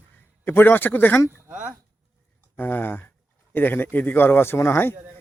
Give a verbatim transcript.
এই পুঁটি মাছটা একটু দেখান। হ্যাঁ এই দেখেন এদিকে আরও আছে মনে হয়।